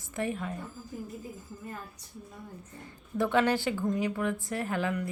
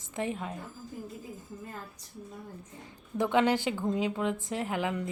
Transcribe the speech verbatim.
অবস্থাই হয়। দোকানে এসে ঘুমিয়ে পড়েছে হেলান দিয়ে।